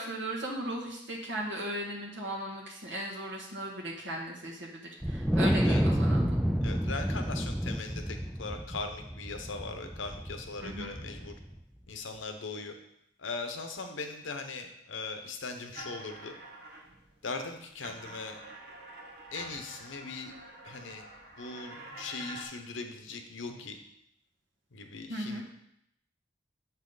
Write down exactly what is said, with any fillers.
söylüyoruz ama ruh işte kendi öğrenimini tamamlamak için en zorlu sınavı bile kendi seçebilir. Öyle geliyor Evet. bana bu. Evet, reenkarnasyon temelinde teknik olarak karmik bir yasa var ve karmik Hı yasalara hı. göre mecbur insanlar doğuyor. Ee, sanırsam benim de hani e, istencim şu olurdu. Derdim ki kendime en iyisini bir hani bu şeyi sürdürebilecek yogi gibi Hı hı. Hint